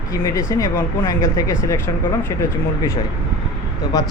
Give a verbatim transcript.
কী medicine এবং কোন angle থেকে সিলেকশন করলাম সেটা হচ্ছে মূল বিষয়। তো